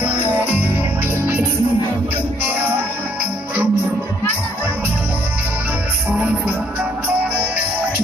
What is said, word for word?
(no speech)